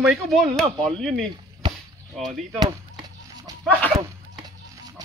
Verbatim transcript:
May kabol na, ball yun eh. Oh, dito.